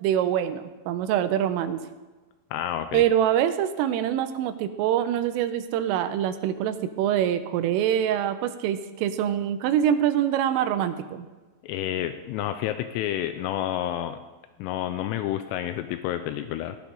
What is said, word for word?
digo, bueno, vamos a ver de romance. Ah, ok. Pero a veces también es más como tipo, no sé si has visto la- las películas tipo de Corea, pues que, que son, casi siempre es un drama romántico. Eh, no, fíjate que no, no, no me gustan ese tipo de películas.